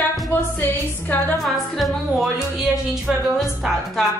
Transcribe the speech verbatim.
com vocês cada máscara num olho e a gente vai ver o resultado, tá?